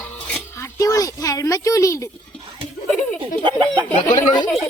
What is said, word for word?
അടിപൊളി ഹെൽമെറ്റ് ഉണ്ട്